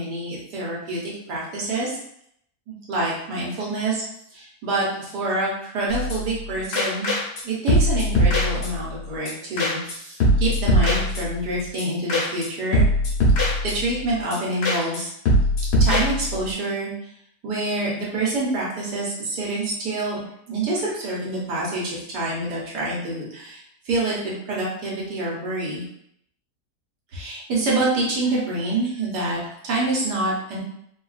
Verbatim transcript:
any therapeutic practices like mindfulness. But for a chronophobic person, it takes an incredible amount of work to keep the mind from drifting into the future. The treatment often involves time exposure, where the person practices sitting still and just observing the passage of time without trying to fill it with productivity or worry. It's about teaching the brain that time is not an